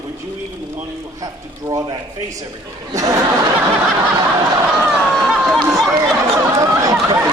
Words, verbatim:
Would you even want to have to draw that face every day?